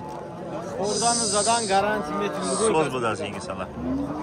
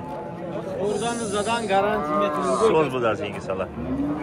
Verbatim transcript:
Oradan uzadan garanti metin. Söz bu dersin inşallah.